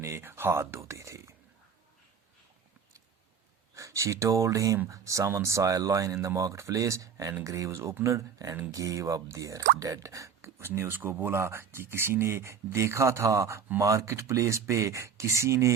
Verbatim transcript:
ने हाथ धोते थे. She told him someone saw a lion in the marketplace and graves opened and gave up their dead. उसने उसको बोला कि किसी ने देखा था मार्केट प्लेस पे, किसी ने